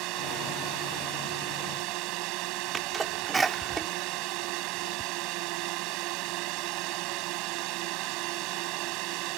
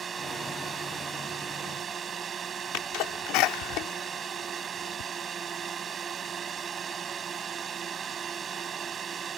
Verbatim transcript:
(no speech)